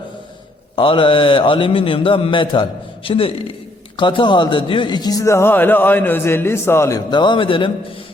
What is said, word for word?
alüminyum da metal. Şimdi katı halde diyor, ikisi de hala aynı özelliği sağlıyor. Devam edelim.